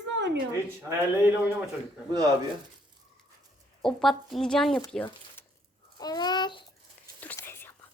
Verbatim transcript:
Ne oynuyor? Hiç hayalleriyle oynama çocuklar. Bu ne abi ya? O patlıcan yapıyor. Evet. Dur ses yapma.